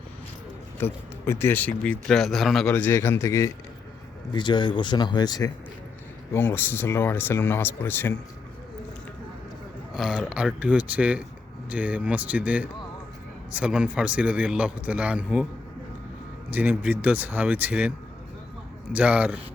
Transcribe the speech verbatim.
তো ঐতিহাসিকবিদরা ধারণা করে যে এখান থেকে বিজয়ের ঘোষণা হয়েছে এবং রাসূল সাল্লাল্লাহু আলাইহি সাল্লাম নামাজ পড়েছেন। আর আরেকটি হচ্ছে যে মসজিদে সালমান ফারসি রাদিয়াল্লাহু তাআলা আনহু, যিনি বৃদ্ধ সাহাবী ছিলেন, যার